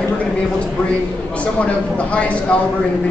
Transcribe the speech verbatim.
We're going to be able to bring someone of the highest caliber in the